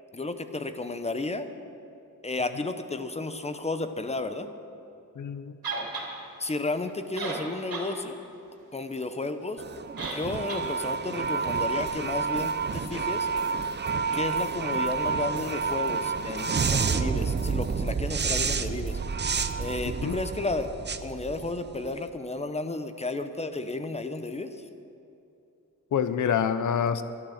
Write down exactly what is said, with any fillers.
Yo lo que te recomendaría, eh, a ti lo que te gustan son los juegos de pelea, ¿verdad? Mm. Si realmente quieres hacer un negocio con videojuegos, yo en lo personal te recomendaría que más bien te fijes qué es la comodidad más grande de juegos en donde vives, si, lo, si la quieres hacer ahí donde vives. Eh, ¿Tú crees que la comunidad de juegos de pelea es la comunidad más grande que hay ahorita de gaming ahí donde vives? Pues mira, uh,